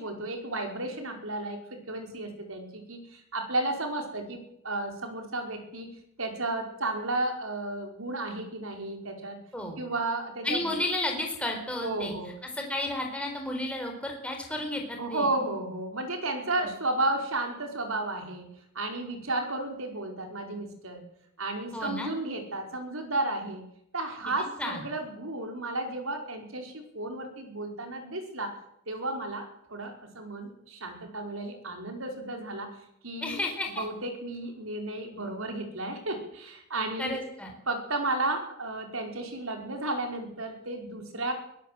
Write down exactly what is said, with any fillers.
होतो, एक व्हायब्रेशन आपल्याला एक फ्रिक्वेन्सी असते त्यांची, की आपल्याला समजतं की समोरचा व्यक्ती त्याचा चांगला गुण आहे की नाही त्याच्यात हो. किंवा त्याच्या आणि मुलीला लगेच कळतं हो, हो ते. हो. असं काही राहतं ना, तर मुलीला लवकर कॅच करून घेतात हो, ते. हो, हो. म्हणजे त्यांचा स्वभाव शांत स्वभाव आहे आणि विचार करून ते बोलतात माझे मिस्टर आणि हो ना? समजून घेतात, समजूतदार आहे. तर हा किती छान. सगळा गुण मला जेव्हा त्यांच्याशी फोनवरती बोलताना दिसला, तेव्हा मला थोडं असं मन शांतता मिळाली, आनंदसुद्धा झाला, की बहुतेक मी निर्णय बरोबर घेतलाय आणि खरंच ना. फक्त मला अ, त्यांच्याशी लग्न झाल्यानंतर ते दुसऱ्या